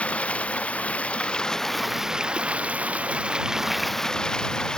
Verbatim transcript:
(no speech)